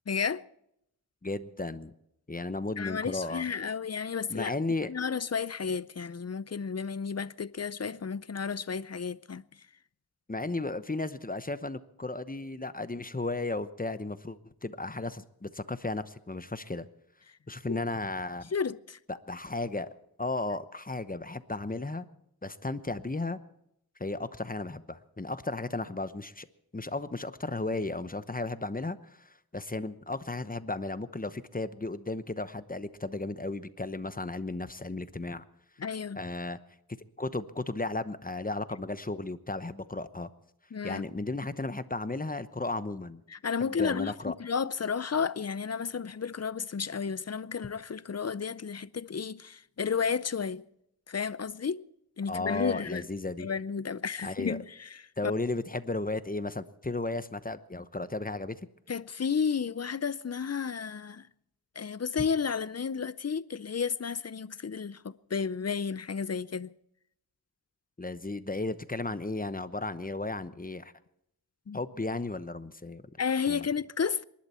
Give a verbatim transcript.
بجد. جدا. يعني انا انا مدمن ماليش قراءة. فيها قوي يعني، بس مع لا ممكن اني اقرا شويه حاجات يعني، ممكن بما اني بكتب كده شويه فممكن اقرا شويه حاجات يعني. مع اني بقى في ناس بتبقى شايفة ان القراءة دي لا، دي مش هواية وبتاع، دي المفروض تبقى حاجة ص- بتثقف فيها نفسك. ما بشوفهاش كده. بشوف ان انا شرط. ب- بحاجة اه اه حاجة بحب اعملها، بستمتع بيها. فهي اكتر حاجة انا بحبها، من اكتر حاجات انا بحبها. مش مش مش أفضل مش اكتر هواية، او مش اكتر حاجة بحب اعملها. بس هي من اكتر حاجات بحب اعملها. ممكن لو في كتاب جه قدامي كده وحد قال لي الكتاب ده جامد قوي، بيتكلم مثلا عن علم النفس، علم الاجتماع، ايوه. آه كت- كتب كتب ليها علاقه آه ليها علاقه بمجال شغلي وبتاع، بحب اقراها. يعني مم. من ضمن الحاجات اللي انا بحب اعملها القراءه عموما. انا بحب ممكن ان انا اروح في اقرا. القراءه بصراحه يعني، انا مثلا بحب القراءه بس مش قوي، بس انا ممكن اروح في القراءه ديت لحته ايه، الروايات شويه. فاهم قصدي؟ يعني اه، كبنوته بقى، لذيذه دي. كبنوته بقى. ايوه. طب قولي لي، بتحب روايات ايه مثلا؟ في روايه سمعتها او قراتها قبل كده عجبتك؟ كانت في واحده اسمها، آه، بص هي اللي على النايل دلوقتي اللي هي اسمها ثاني اكسيد الحب، باين حاجه زي كده. لذيذ ده. ايه ده؟ بتتكلم عن ايه يعني؟ عباره عن ايه؟ روايه عن ايه؟ حب يعني ولا رومانسيه ولا آه هي بتتكلم عن كانت ايه؟ قصة